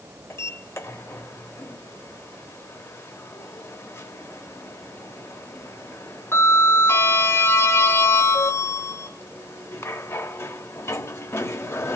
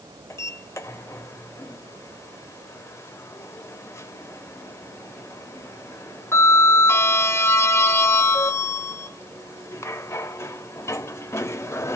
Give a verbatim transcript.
(no speech)